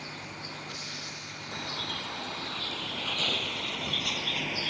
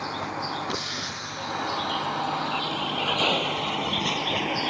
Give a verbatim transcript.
(no speech)